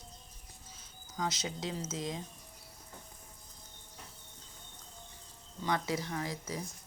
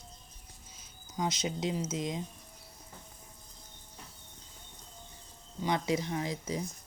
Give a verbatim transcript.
হাঁসের ডিম দিয়ে মাটির হাঁড়িতে